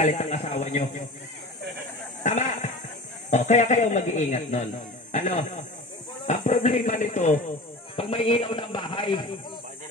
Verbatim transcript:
galit ang asawa nyo. Tama? O, kaya kayo mag-iingat nun. Ano? Ang problema nito, pag may ilaw ng bahay,